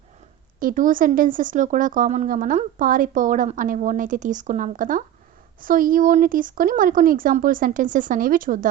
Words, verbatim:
ఈ టూ సెంటెన్సెస్లో కూడా కామన్గా మనం పారిపోవడం అనే వర్డ్ని అయితే తీసుకున్నాం కదా. సో ఈ వర్డ్ని తీసుకొని మరికొన్ని ఎగ్జాంపుల్ సెంటెన్సెస్ అనేవి చూద్దాం.